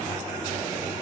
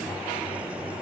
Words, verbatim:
(no speech)